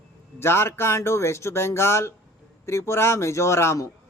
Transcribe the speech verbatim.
Jharkhand, west Bengal, Tripura, Mizoram.